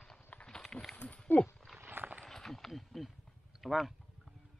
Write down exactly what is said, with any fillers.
ระวัง